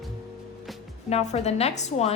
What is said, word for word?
Now for the next one,